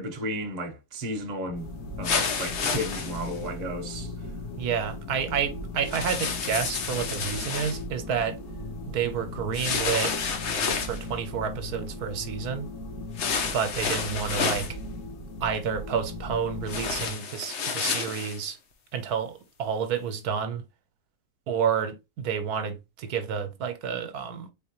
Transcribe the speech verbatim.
between like seasonal and uh, like change model, I guess. Yeah, I, I, I had to guess for what the reason is, is that they were greenlit for twenty-four episodes for a season, but they didn't want to like either postpone releasing this the series until all of it was done, or they wanted to give the like the um